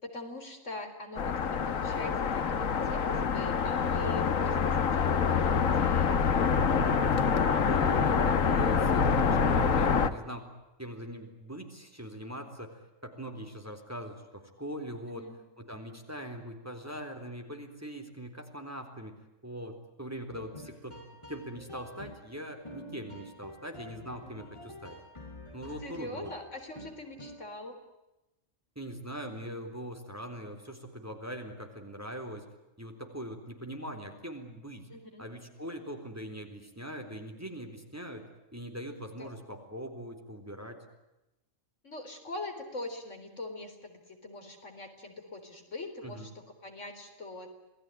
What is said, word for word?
Потому что оно как-то переключается на другую тему, и можно сначала не знал, кем заним- быть, чем заниматься, как многие сейчас рассказывают, что в школе вот Мгм. мы там мечтаем быть пожарными, полицейскими, космонавтами. Вот. В то время, когда вот все, кто кем-то мечтал стать, я никем не мечтал стать, я не знал, кем я хочу стать. Ну вот трудно было. Серьезно? О чем же ты мечтал? Я не знаю, мне было странно, все, что предлагали, мне как-то не нравилось. И вот такое вот непонимание, а кем быть? А Мгм. ведь в школе толком да и не объясняют, да и нигде не объясняют, и не дают Да. возможность попробовать, поубирать. Ну, школа- это точно не то место, где ты можешь понять, кем ты хочешь быть. Ты можешь Мгм. только понять, что